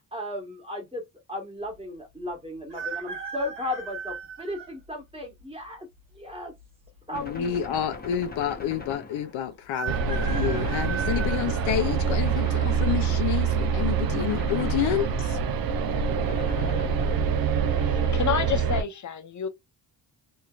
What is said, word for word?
Um, I just, I'm loving, loving, loving, and I'm so proud of myself for finishing something. Yes, yes. Proud we are uber, uber, uber proud of you. Um, has anybody on stage got anything to offer missionaries or anybody in the audience? Can I just say, Shan, you